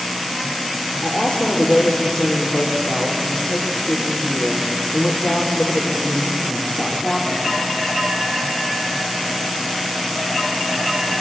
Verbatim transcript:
I asked one of the waiters between both shelves, and he took his fifty beer. He went down to look at the menu and stopped shopping.